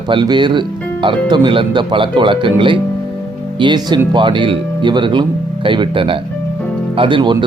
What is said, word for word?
பல்வேறு அர்த்தமிழந்த பழக்க வழக்கங்களை இயேசுவின் பாணியில் இவர்களும் கைவிட்டனர். அதில் ஒன்று